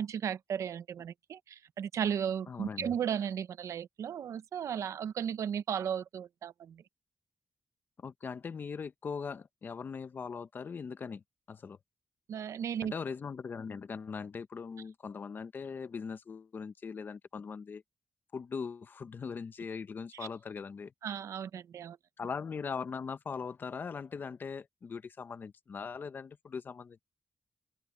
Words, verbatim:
మంచి ఫ్యాక్టరే అండి మనకి. అది చాలా అవునండి. ముఖ్యం గూడానండి మన లైఫ్‌లో. సో, అలా కొన్ని కొన్ని ఫాలో అవుతూ ఉంటామండి. ఓకే. అంటే మీరు ఎక్కువగా ఎవరిని ఫాలో అవుతారు? ఎందుకని అసలు? న నేనే అంటే ఓ రీజన్ ఉంటది కదండీ. ఎందుకన్నా అంటే ఇప్పుడు కొంతమందంటే బిజినెస్ గురించి లేదంటే కొంతమంది ఫుడ్డు, ఫుడ్ గురించి ఈట్లి గురించి ఫాలో అవుతారు గదండీ. ఆ! అవునండి. అవునండి. అలా మీరు ఎవరినన్నా ఫాలో అవుతారా? ఎలాంటిది అంటే బ్యూటీకి సంబంధించిందా? లేదంటే ఫుడ్‌కి సంబంధించి